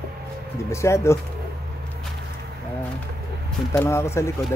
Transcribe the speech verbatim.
Hindi masyado. Uh, punta lang ako sa likod.